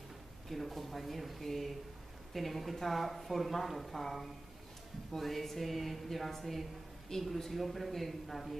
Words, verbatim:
que los compañeros que tenemos que estar formados para poder ser, llegar a ser inclusivos, pero que nadie